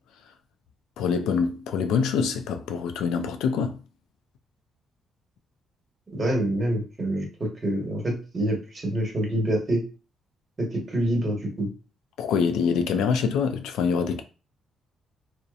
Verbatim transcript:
Pour les bonnes pour les bonnes choses, c'est pas pour tout et n'importe quoi. Bah, ouais, même, je je trouve qu'en fait, il y a plus cette notion de liberté. En fait, tu plus libre du coup. Pourquoi il y a des il y a des caméras chez toi? Tu enfin, il y aura des